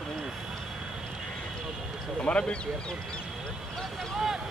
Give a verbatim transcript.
हमारा भी